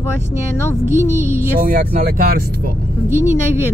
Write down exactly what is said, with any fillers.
Właśnie, no w Gini jest... Są jak na lekarstwo. W Gini najwięcej.